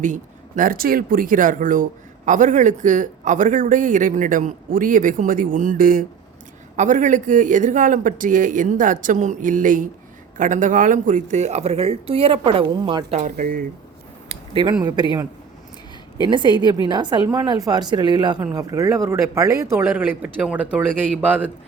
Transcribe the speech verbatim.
நற்செயல் புரிகிறார்களோ அவர்களுக்கு அவர்களுடைய இறைவனிடம் உரிய வெகுமதி உண்டு. அவர்களுக்கு எதிர்காலம் பற்றிய எந்த அச்சமும் இல்லை. கடந்த காலம் குறித்து அவர்கள் துயரப்படவும் மாட்டார்கள். இறைவன் மிகப்பெரியவன். என்ன செய்தி அப்படின்னா, சல்மான் அல் ஃபாரிசி ரலியல்லாஹு அன்ஹு அவர்கள் அவர்களுடைய பழைய தோழர்களை பற்றி, அவங்களோட தொழுகை, இபாதத்,